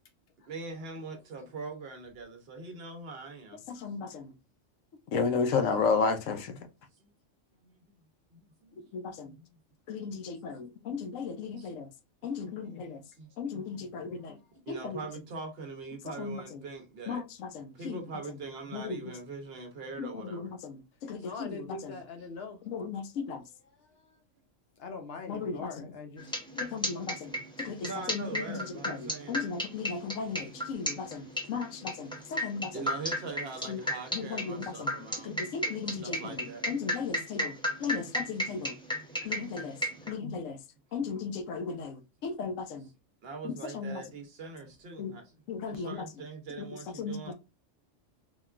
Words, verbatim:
Me and him went to a program together, so he knows who I am. Session button. Yeah, we know each other now. Real life type shit. Button. Green D J Pro. Enter player, leading playlist. Enter green playlist. Enter D J Pro remote. You know, probably talking to me, you probably wouldn't think that. People probably think I'm not even visually impaired or whatever. No, I didn't think that. I didn't know. I don't mind if you are. I just. No, I know that. You know, he'll tell you how like how I carry myself. Stuff like that. Enter playlist table. Playlist editing table. Leading playlist. Leading playlist. Enter D J Pro window. Info button. I was like that at these centers too. I, certain things they didn't want you doing.